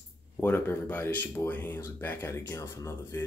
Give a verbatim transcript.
What up, everybody? It's your boy Haynes. We're back at it again for another video.